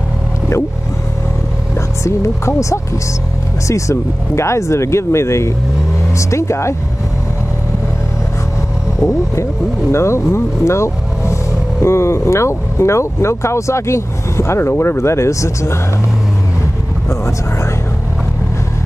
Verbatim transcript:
Nope, not seeing no Kawasaki's. I see some guys that are giving me the stink eye. Oh, yeah, no, no, mm, no, no, no Kawasaki. I don't know, whatever that is. It's a, oh, that's all right.